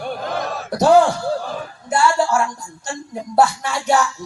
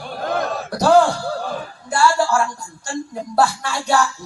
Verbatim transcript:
Betul. Nggak ada orang Banten nyembah naga.